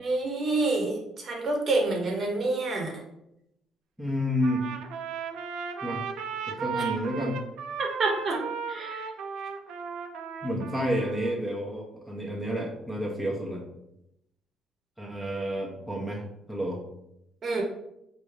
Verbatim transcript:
เฮ้ยฉันก็เก่งเหมือนกันนะเนี่ยอืมมาอีกสักอันหนึ่งแล้วกันเหมือนไส้อันนี้เดี๋ยวอันนี้อันนี้แหละน่าจะเฟี้ยวสุดเลยเอ่อพร้อมไหมฮัลโหลอืม